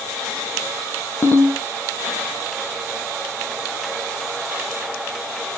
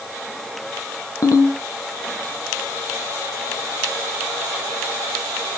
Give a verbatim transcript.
(no speech)